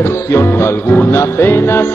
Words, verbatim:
alguna pena.